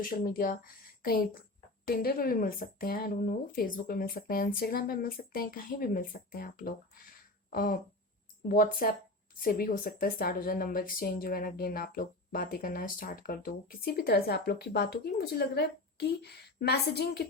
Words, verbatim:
Social media कहीं Tinder पे भी मिल सकते हैं, आई डोंट नो, फेसबुक पे मिल सकते हैं, इंस्टाग्राम पे मिल सकते हैं, कहीं भी मिल सकते हैं आप लोग। व्हाट्सएप से भी हो सकता है स्टार्ट हो जाए, नंबर एक्सचेंज एंड अगेन आप लोग बातें करना स्टार्ट कर दो, किसी भी तरह से आप लोग की बात होगी। मुझे लग रहा है कि मैसेजिंग के